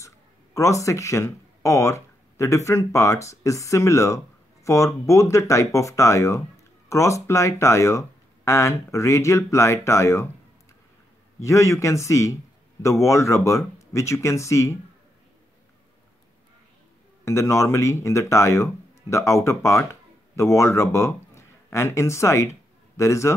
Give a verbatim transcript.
cross section or the different parts is similar for both the type of tire, cross ply tire and radial ply tire. Here you can see the wall rubber, which you can see in the normally in the tire, the outer part, the wall rubber, and inside there is a